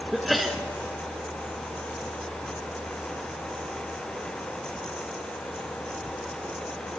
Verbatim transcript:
(no speech)